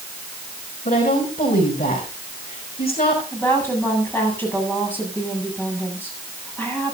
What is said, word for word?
But I don't believe that. He's not about a month after the loss of the independence. I have